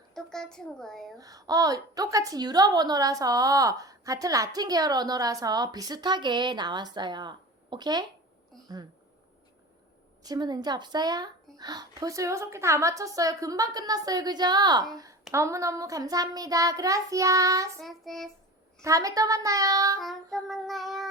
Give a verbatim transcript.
똑같은 거예요? 어, 똑같이 유럽 언어라서 같은 라틴 계열 언어라서 비슷하게 나왔어요. 오케이? 네. 응. 질문 이제 없어요? 네. 벌써 여섯 개 다 맞췄어요. 금방 끝났어요. 그죠? 네. 너무너무 감사합니다. Gracias. Gracias. 다음에 또 만나요. 다음에 또 만나요.